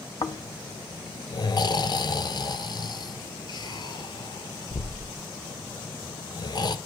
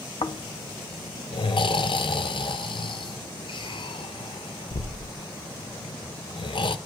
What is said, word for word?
(no speech)